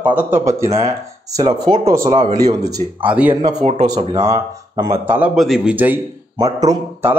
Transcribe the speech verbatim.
படத்தை பற்றின சில ஃபோட்டோஸ்லாம் வெளியே வந்துச்சு. அது என்ன ஃபோட்டோஸ் அப்படின்னா, நம்ம தளபதி விஜய் மற்றும் தல